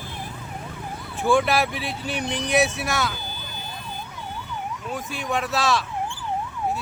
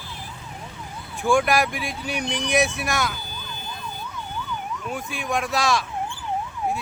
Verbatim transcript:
छोटा ब्रिज ని మింగేసిన మూసి వరద